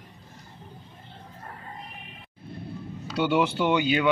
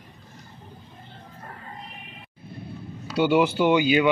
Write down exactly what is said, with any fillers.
तो दोस्तों ये